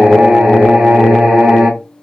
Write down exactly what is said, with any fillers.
(no speech)